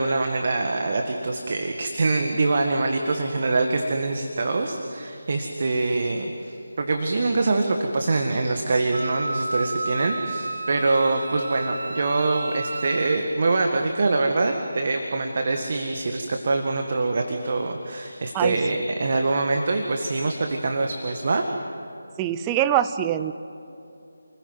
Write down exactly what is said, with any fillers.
de una manera a gatitos que, que estén, digo, animalitos en general que estén necesitados. Este, porque pues sí, nunca sabes lo que pasa en, en las calles, ¿no? En las historias que tienen. Pero pues bueno, yo, este, muy buena plática, la verdad. Te comentaré si, si rescato algún otro gatito, Ay, sí, este, en algún momento y pues seguimos platicando después, ¿va? sí, síguelo haciendo.